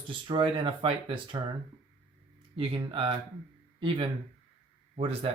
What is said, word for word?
destroyed in a fight this turn. You can uh, even, what is that?